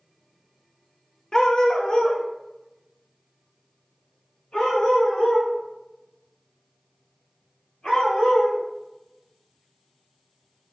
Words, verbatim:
(no speech)